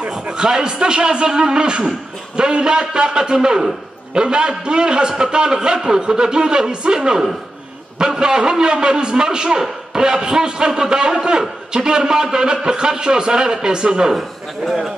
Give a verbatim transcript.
خایسته شاه زلمي مړه شو د علاج طاقت یې نه و علاج ډېر هسپتال غټ و خو د دې د حصې نه و بل خوا هم یو مریض مړ شو پرې افسوس خلکو دا وکړو چې ډېر مال دولت پې خرچ شو او سړی د پیسې نه و